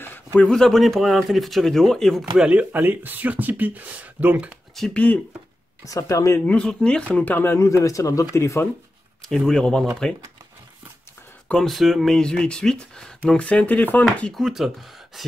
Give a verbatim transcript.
Vous pouvez vous abonner pour regarder les futures vidéos et vous pouvez aller, aller sur Tipeee. Donc Tipeee, ça permet de nous soutenir, ça nous permet à nous d'investir dans d'autres téléphones et de vous les revendre après. Comme ce Meizu X huit. Donc c'est un téléphone qui coûte...